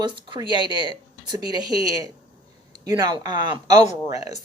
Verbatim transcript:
was created to be the head, you know, um, over us.